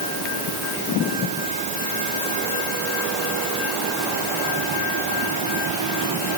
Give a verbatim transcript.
(no speech)